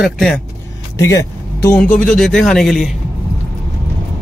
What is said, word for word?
रखते हैं, ठीक है, तो उनको भी तो देते हैं खाने के लिए।